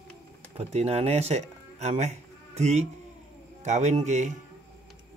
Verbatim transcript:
betinane sik ameh di kawin ki.